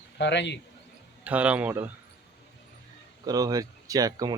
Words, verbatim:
ਅਠਾਰਾਂ ਜੀ ਅਠਾਰਾਂ ਮਾਡਲ ਕਰੋ ਫਿਰ ਚੈੱਕ।